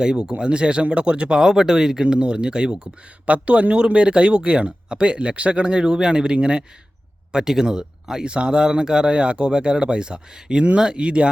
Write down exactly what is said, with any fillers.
കൈപൊക്കും. അതിനുശേഷം ഇവിടെ കുറച്ച് പാവപ്പെട്ടവരിക്കുന്നുണ്ടെന്ന് പറഞ്ഞ് കൈപൊക്കും. പത്തും അഞ്ഞൂറും പേര് കൈപൊക്കുകയാണ്. അപ്പോൾ ലക്ഷക്കണക്കിന് രൂപയാണ് ഇവരിങ്ങനെ പറ്റിക്കുന്നത്, ഈ സാധാരണക്കാരായ ആക്കോബക്കാരുടെ പൈസ. ഇന്ന് ഈ ധ്യാന